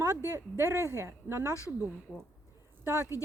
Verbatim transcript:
Д Р Г, на нашу думку. Так,